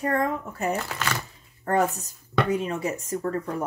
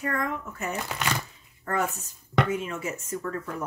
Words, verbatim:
tarot. Okay. Or else this reading will get super duper long.